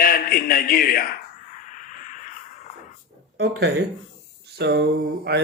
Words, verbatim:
and in Nigeria. Okay, so I